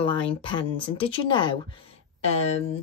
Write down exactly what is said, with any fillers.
line pens. And did you know um